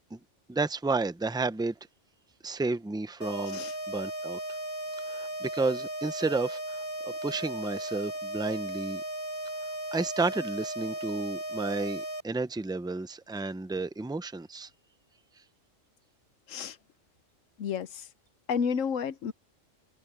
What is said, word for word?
That's why the habit saved me from burnt out. Because instead of uh, pushing myself blindly, I started listening to my energy levels and uh, emotions. Yes. And you know what?